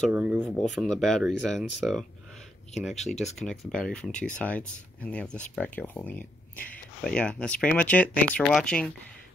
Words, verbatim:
removable from the battery's end, so you can actually disconnect the battery from two sides, and they have this bracket holding it. But yeah, that's pretty much it. Thanks for watching.